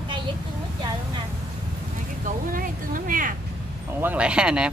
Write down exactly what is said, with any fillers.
Cây vẫn cưng quá trời luôn nè. Cái cũ nó thấy cưng lắm ha. Không bán lẻ anh em.